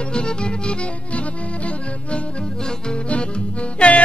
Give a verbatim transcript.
(no speech)